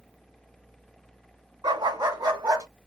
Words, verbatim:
(no speech)